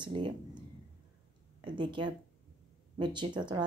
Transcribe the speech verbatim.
इसलिए देखिए मिर्ची तो थोड़ा